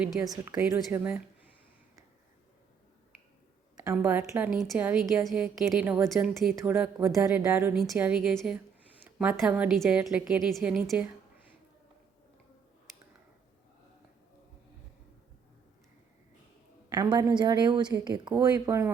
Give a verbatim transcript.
Video shoot કર્યું છે મેં. આંબા આટલા નીચે આવી ગયા છે, કેરીનો વજનથી થોડાક વધારે ડાળો નીચે આવી ગઈ છે. માથામાં અડી જાય એટલે કેરી છે નીચે. આંબાનું ઝાડ એવું છે કે કોઈ પણ